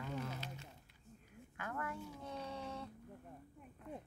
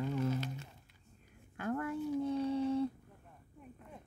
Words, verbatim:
かわいいね。